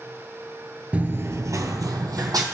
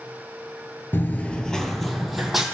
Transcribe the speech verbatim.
(no speech)